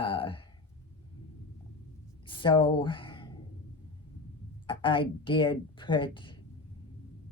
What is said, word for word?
Uh, so I did put